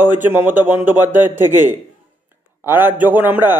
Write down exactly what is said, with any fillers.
হয়েছে মমতা বন্দ্যোপাধ্যায়ের থেকে। আর আজ যখন আমরা